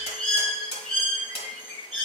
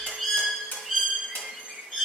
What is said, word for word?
(no speech)